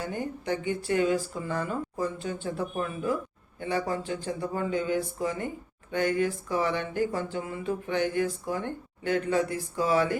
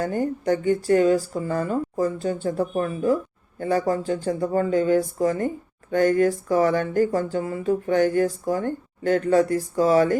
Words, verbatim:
అని తగ్గించి వేసుకున్నాను. కొంచెం చింతపండు, ఇలా కొంచెం చింతపండు వేసుకొని ఫ్రై చేసుకోవాలండి. కొంచెం ముందు ఫ్రై చేసుకొని ప్లేట్లో తీసుకోవాలి.